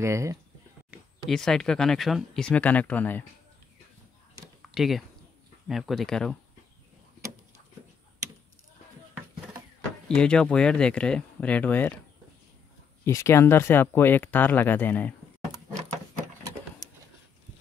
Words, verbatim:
गए हैं। इस साइड का कनेक्शन इसमें कनेक्ट होना है, ठीक है, मैं आपको दिखा रहा हूँ। ये जो आप वायर देख रहे हैं रेड वायर, इसके अंदर से आपको एक तार लगा देना है।